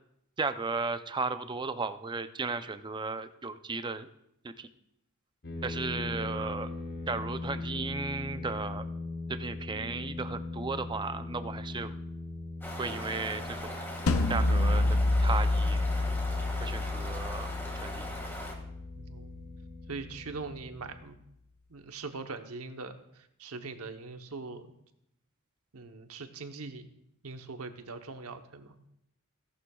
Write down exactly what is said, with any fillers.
价格差的不多的话，我会尽量选择有机的食品。但是，呃假如餐厅的食品便宜的很多的话，那我还是会因为这种价格的差异，会选择转基因。所以驱动你买嗯是否转基因的食品的因素，嗯，是经济因素会比较重要，对吗？